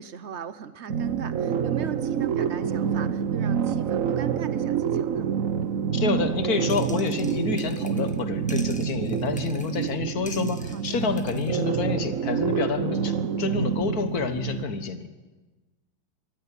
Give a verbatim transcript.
时候啊，我很怕尴尬，有没有既能表达想法，又让气氛不尴尬的小技巧呢？是有的，你可以说我有些疑虑想讨论，或者对这个建议有点担心，能够再详细说一说吗？适当的肯定医生的专业性，坦诚的表达和尊重的沟通，会让医生更理解你。